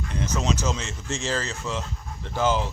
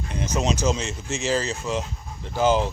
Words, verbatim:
And someone told me it's a big area for the dog.